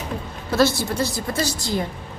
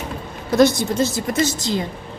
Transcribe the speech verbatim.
Подожди, подожди, подожди.